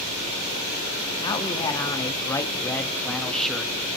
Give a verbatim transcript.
Now he had on a bright red flannel shirt